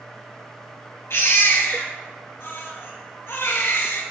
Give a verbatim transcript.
(no speech)